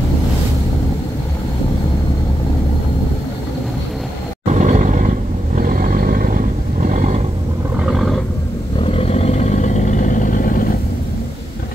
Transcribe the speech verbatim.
(no speech)